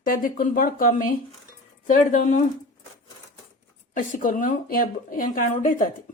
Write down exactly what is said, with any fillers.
त्या देखून बोडको मी चढ जावन अशी करून हें काणू उडयता ती